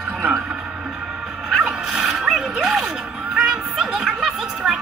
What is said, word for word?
Hi. Alex, what are you doing? I'm sending a message to our